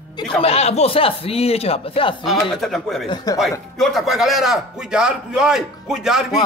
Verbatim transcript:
E como é? Você assiste, rapaz, você assiste. Ah, mas tá tranquilo, velho. Olha, e outra coisa, galera, cuidado, olha, cuidado,